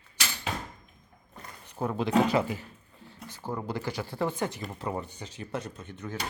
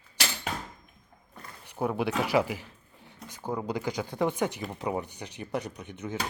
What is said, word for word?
Скоро буде качати. Скоро буде качати. Це оце тільки попробувати. Це ж тільки перший прохід, другий раз.